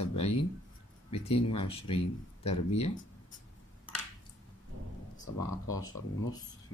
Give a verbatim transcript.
سبعين ميتين وعشرين تربيع سبعتاشر ونص